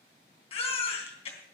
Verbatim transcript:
(no speech)